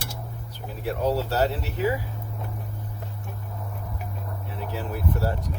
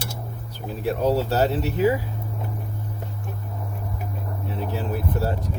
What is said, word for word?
So we're going to get all of that into here. And again, wait for that to get